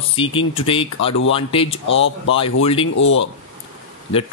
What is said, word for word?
seeking to take advantage of by holding over. The